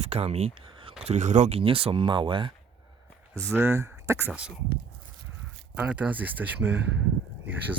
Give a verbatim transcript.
krówkami, których rogi nie są małe, z Teksasu. Ale teraz jesteśmy, niech ja się